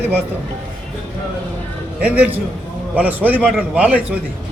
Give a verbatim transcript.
వాస్తవం ఏం తెలుసు వాళ్ళ సోది మాటలు వాళ్ళ సోది